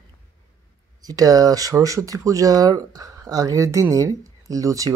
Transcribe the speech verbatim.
এটা সরস্বতী পূজার আগের দিনের লুচি